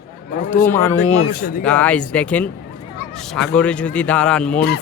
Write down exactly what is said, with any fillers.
কত মানুষ গাইস দেখেন, সাগরে যদি দাঁড়ান মন